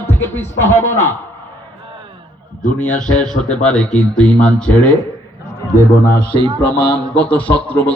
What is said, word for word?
থেকে পিছপা হব না। দুনিয়া শেষ হতে পারে কিন্তু ঈমান ছেড়ে দেব না, সেই প্রমাণ গত সতেরো